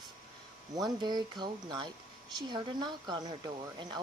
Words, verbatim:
One very cold night she heard a knock on her door and